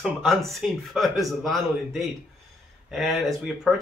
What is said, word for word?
some unseen photos of Arnold indeed. And as we approach